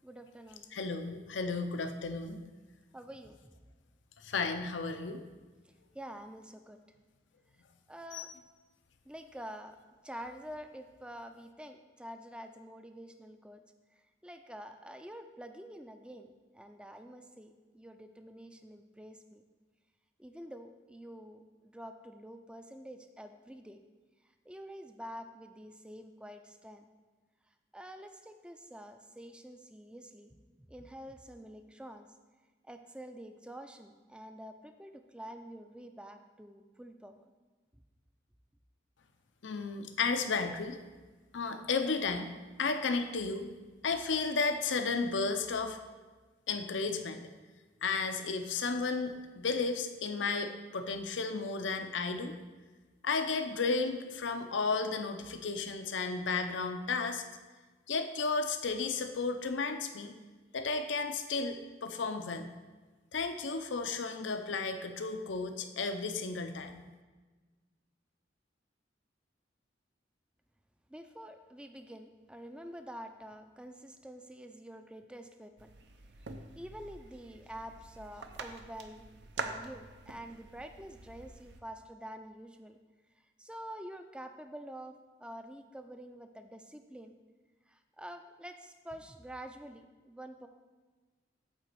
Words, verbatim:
Good afternoon. Hello, hello, good afternoon. How are you? Fine, how are you? Yeah, I'm also good. Uh, like uh, charger, if uh, we think charger adds a motivational quotes, like uh, uh, you're plugging in again, and I must say your determination impressed me. Even though you drop to low percentage every day, you rise back with the same quiet strength. Uh, let's take this uh, session seriously. Inhale some electrons, exhale the exhaustion, and uh, prepare to climb your way back to full power. Mm, adds battery. Uh, every time I connect to you, I feel that sudden burst of encouragement, as if someone believes in my potential more than I do. I get drained from all the notifications and background tasks, yet your steady support reminds me that I can still perform well. Thank you for showing up like a true coach every single time. Before we begin, uh, remember that uh, consistency is your greatest weapon. Even if the apps uh, overwhelm uh, you and the brightness drains you faster than usual, so you're capable of uh, recovering with the discipline. Uh, let's push gradually, one